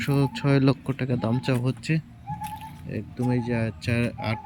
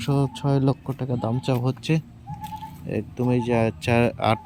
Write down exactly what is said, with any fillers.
ছয় লক্ষ টাকা দাম চাওয়া হচ্ছে একদম। এই যে চার আট